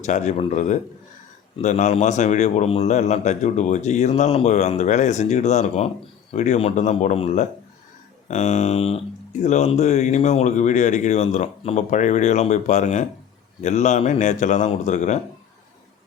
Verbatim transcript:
Charge பண்ணுறது. இந்த நாலு மாதம் வீடியோ போட முடியல, எல்லாம் டச் விட்டு போச்சு. இருந்தாலும் நம்ம அந்த வேலையை செஞ்சுக்கிட்டு தான் இருக்கோம், வீடியோ மட்டும்தான் போட முடியல. இதில் வந்து இனிமேல் உங்களுக்கு வீடியோ அடிக்கடி வந்துடும். நம்ம பழைய வீடியோலாம் போய் பாருங்கள், எல்லாமே நேச்சராக தான் கொடுத்துருக்குறேன்.